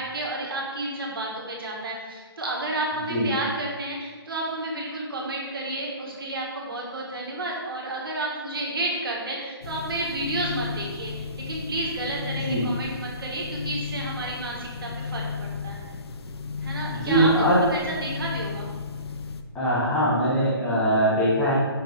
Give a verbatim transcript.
के और आपकी इन सब बातों पे जाता है। तो अगर आप हमें जी, जी। प्यार करते हैं, तो आप हमें बिल्कुल कमेंट करिए, उसके लिए आपका बहुत-बहुत धन्यवाद। और अगर आप मुझे हेट करते हैं, तो आप मेरे वीडियोज़ मत देखिए, लेकिन प्लीज़ गलत तरह के जी। कमेंट मत करिए क्योंकि इससे हमारी मानसिकता पे फ़र्क पड़ता है। है ना? क्या जी आपने और मतलब ऐसा देखा भी होगा? अ, हाँ, मैंने अ, देखा है